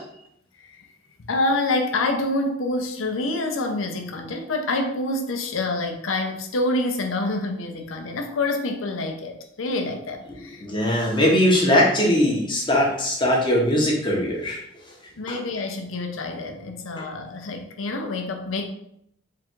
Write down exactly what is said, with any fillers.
Uh, like I don't post reels on music content, but I post this uh, like kind of stories and all on music content. Of course, people like it, really like them. Yeah, maybe you should actually start start your music career. Maybe I should give it a try then. It's uh like you know wake up, wake